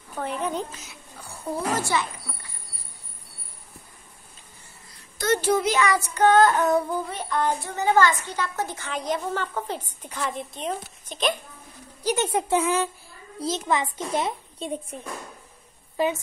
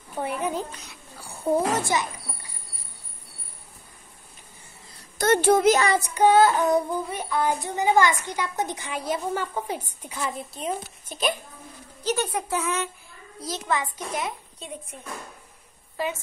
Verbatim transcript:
होएगा नहीं, हो जाएगा। तो जो भी आज का वो भी आज जो मैंने बास्केट आपको दिखाई है वो मैं आपको फिर से दिखा देती हूँ, ठीक है। ये देख सकते हैं, ये एक बास्केट है, ये देख सकते हैं फ्रेंड्स।